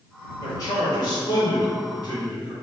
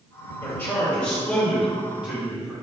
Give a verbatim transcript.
That charge is splendid, continued the Colonel.